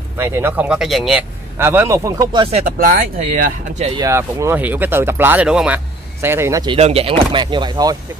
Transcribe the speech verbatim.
này thì nó không có cái dàn nhạc. À, với một phân khúc xe tập lái thì anh chị cũng hiểu cái từ tập lái rồi đúng không ạ? Xe thì nó chỉ đơn giản mộc mạc như vậy thôi.